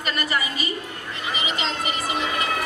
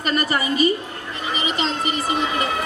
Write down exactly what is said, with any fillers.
करना चाहेंगी।